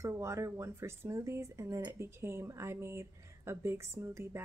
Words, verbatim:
for water, one for smoothies, and then it became I made a big smoothie bag